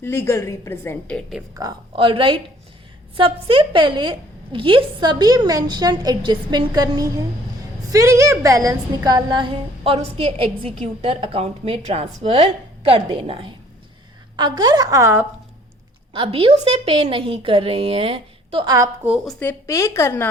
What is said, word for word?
Legal representative का। Alright, सबसे पहले ये सभी मेंशन्ड एडजस्टमेंट करनी है, फिर ये बैलेंस निकालना है और उसके एग्जीक्यूटर अकाउंट में ट्रांसफर कर देना है। अगर आप अभी उसे पे नहीं कर रहे हैं तो आपको उसे पे करना